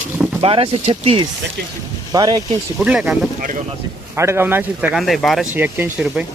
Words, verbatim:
बाराशे छत्तीस बारा एक्क्याऐंशी कुठला आहे कांदा? आडगाव नाशिक. आडगाव नाशिकचा कांदा आहे बाराशे एक्क्याऐंशी रुपये.